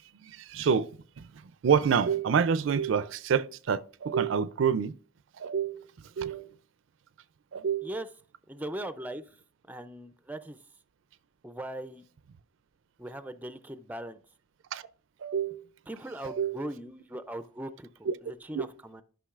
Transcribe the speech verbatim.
So, what now? Am I just going to accept that people can outgrow me? Yes, it's a way of life, and that is why we have a delicate balance. People outgrow you, you outgrow people. It's a chain of command.